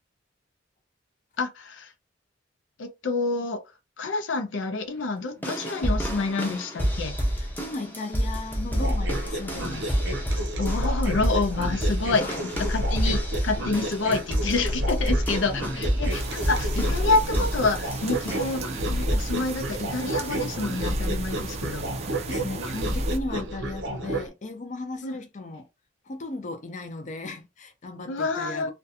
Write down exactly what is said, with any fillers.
あ、えっと、かなさんってあれ、今ど、どちらにお住まいなんでしたっけ？今イタリアのローマに住んでます。おー、ローマ、すごい。勝手に、勝手にすごいって言ってるだけですけど、え、なんか、イタリアってことは、ね、基本、お住まいだったイタリア語ですもんね、当たり前ですけど。そうですね。基本的にはイタリア語で、英語も話せる人もほとんどいないので、頑張っうてイタリアわ